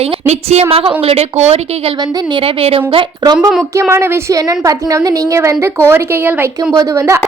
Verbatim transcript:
நிச்சயமாக உங்களுடைய கோரிக்கைகள் வந்து நிறைவேறுங்க. ரொம்ப முக்கியமான விஷயம் என்னன்னு பார்த்தீங்கன்னா வந்து நீங்கள் வந்து கோரிக்கைகள் வைக்கும்போது வந்து